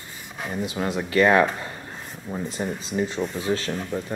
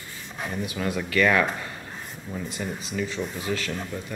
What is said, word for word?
And this one has a gap when it's in its neutral position, but